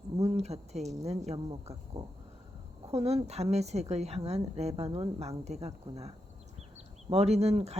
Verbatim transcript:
문 곁에 있는 연못 같고 코는 다메섹을 향한 레바논 망대 같구나. 머리는